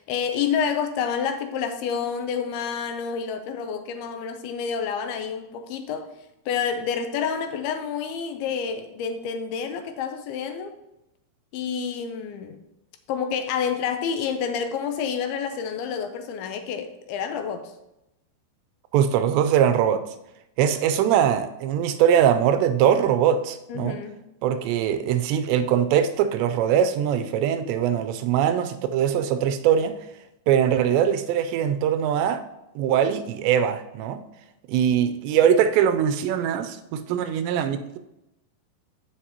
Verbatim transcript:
Eh, y luego estaban la tripulación de humanos y los otros robots que más o menos sí medio hablaban ahí un poquito. Pero de resto era una película muy de, de entender lo que estaba sucediendo y mm, como que adentrarte y entender cómo se iban relacionando los dos personajes que eran robots. Justo, los dos eran robots. Es, es una, una historia de amor de dos robots, ¿no? Ujú. Porque en sí el contexto que los rodea es uno diferente. Bueno, los humanos y todo eso es otra historia, pero en realidad la historia gira en torno a Wally y Eva, ¿no? Y, y ahorita que lo mencionas, justo me viene a la mente